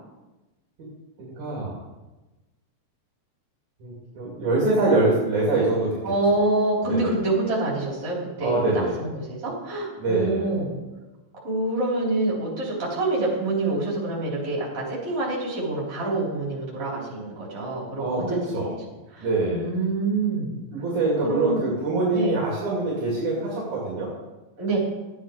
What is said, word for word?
그니까 음 여 열세 살 열네 살 이 정도 됐겠죠. 어 근데 네. 그때 혼자 다니셨어요? 그때 아 그 네네. 낯선 곳에서? 네. 어. 그러면은 어떠셨까? 처음에 이제 부모님이 오셔서 그러면 이렇게 약간 세팅만 해 주시고 그럼 바로 부모님은 돌아가신 거죠? 그러고 어 혼자 지내게 되신 그쵸. 네. 음. 그곳에 그러니까 물론 그 그 부모님이 네. 아시는 분이 계시긴 하셨거든요. 네.